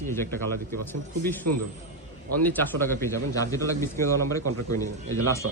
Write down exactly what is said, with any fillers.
এই যে একটা কালার দেখতে পাচ্ছেন, খুবই সুন্দর, অনলি চারশো টাকা পেয়ে যাবেন। যার যেটা লাগবে স্ক্রিনে দেওয়া নাম্বারে কন্ট্যাক্ট করে নিন। এই যে লাস্ট